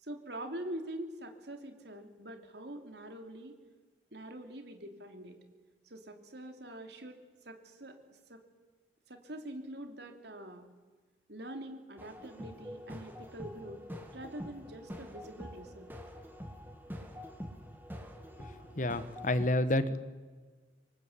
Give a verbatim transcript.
So problem isn't success itself, but how narrowly narrowly we defined it. So success uh, should success, success include that uh, learning, adaptability, and ethical growth rather than just a visible result. Yeah, I love that